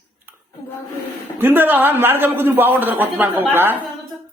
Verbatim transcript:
కింద మార్గం కొంచెం బాగుంటుంది కొత్త మార్గం.